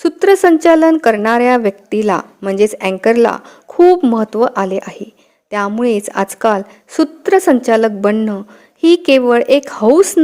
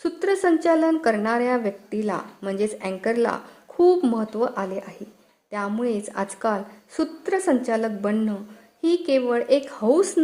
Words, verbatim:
सूत्रसंचालन करणाऱ्या व्यक्तीला म्हणजेच अँकरला खूप महत्त्व आले आहे. त्यामुळेच आजकाल सूत्रसंचालक बनणं ही केवळ एक हौस